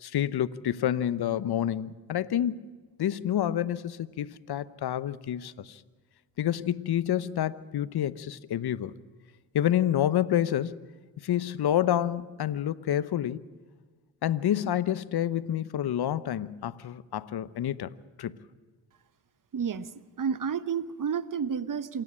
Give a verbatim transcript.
Street looks different in the morning, and I think this new awareness is a gift that travel gives us, because it teaches that beauty exists everywhere, even in normal places. If we slow down and look carefully, and this idea stay with me for a long time after after any tur- trip. Yes, and I think one of the biggest